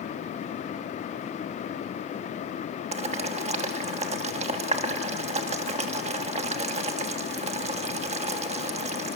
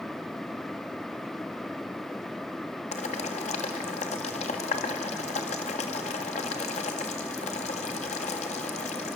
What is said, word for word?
(no speech)